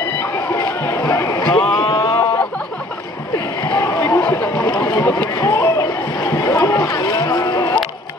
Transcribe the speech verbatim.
아.